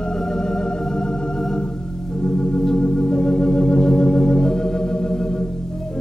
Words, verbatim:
(no speech)